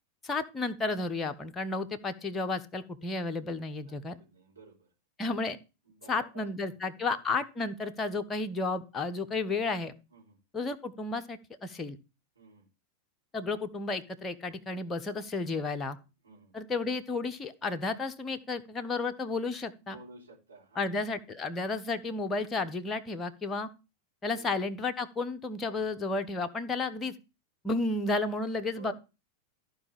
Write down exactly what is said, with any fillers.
सात नंतर धरूया आपण, कारण नऊ ते पाच ची जॉब आजकाल कुठेही अवेलेबल नाहीयेत जगात. नाही, नाही. बरोबर. त्यामुळे सात बारा तास. नंतरचा किंवा आठ नंतरचा जो काही जॉब अ, जो काही वेळ आहे, हं, हं. तो जर कुटुंबासाठी असेल, हं, हं. सगळं कुटुंब एकत्र एका ठिकाणी बसत असेल जेवायला, हं, हं. तर तेवढी थोडीशी अर्धा तास तुम्ही एक एकमेकांबरोबर तर बोलूच शकता. बोलू शकता. हां. अर्ध्यासाठी अर्ध्या तासासाठी मोबाईल चार्जिंगला ठेवा किंवा त्याला हं. सायलेंटवर टाकून तुमच्या ब जवळ ठेवा. पण त्याला अगदीच भुंग झालं म्हणून लगेच बघ